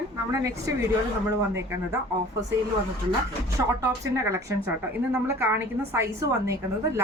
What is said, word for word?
നമ്മുടെ നെക്സ്റ്റ് വീഡിയോയിൽ നമ്മൾ വന്നേക്കുന്നത് ഓഫർ സെയിലിൽ വന്നിട്ടുള്ള ഷോർട്ട് ടോപ്സിന്റെ കളക്ഷൻസ് ആട്ടോ. ഇന്ന് നമ്മൾ കാണിക്കുന്ന സൈസ് വന്നേക്കുന്നത്